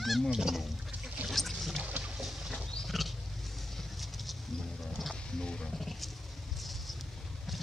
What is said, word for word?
Nggak mau. Nora, Nora.